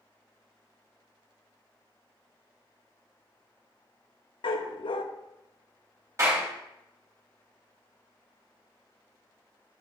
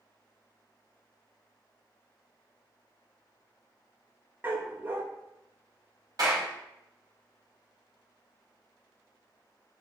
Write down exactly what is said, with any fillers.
(no speech)